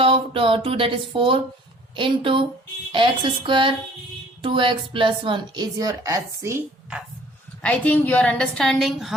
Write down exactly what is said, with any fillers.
of uh, two, that is four, into x square two x plus one is your H C F. I think you are understanding how